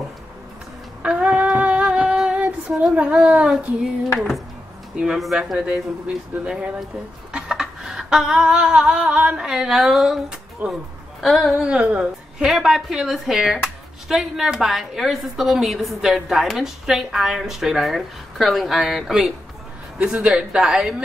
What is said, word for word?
I just wanna rock you. Do you remember back in the days when people used to do their hair like this? All night long. Oh. Uh. Hair by Peerless Hair. Straightener by Irresistible Me. This is their Diamond Straight Iron, Straight Iron, Curling Iron. I mean, this is their Diamond